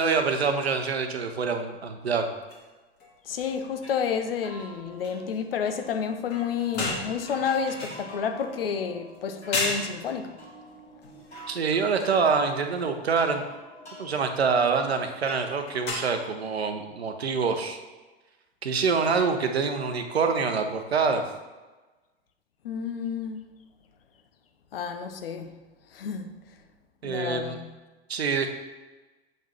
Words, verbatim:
No había prestado mucha atención, de hecho, que fuera un unplugged. Sí, justo es el de M T V, pero ese también fue muy, muy sonado y espectacular porque pues fue sinfónico. Sí, yo ahora estaba intentando buscar, ¿cómo se llama esta banda mexicana de rock que usa como motivos? Que hicieron algo que tenía un unicornio en la portada. Mm. Ah, no sé. eh, sí,